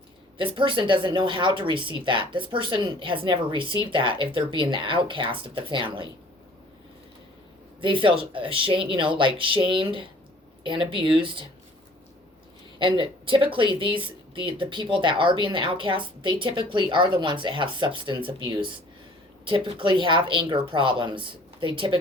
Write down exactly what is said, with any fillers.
This person doesn't know how to receive that. This person has never received that if they're being the outcast of the family. They feel ashamed, you know, like shamed and abused. And typically these the, the people that are being the outcast, they typically are the ones that have substance abuse, typically have anger problems. They typically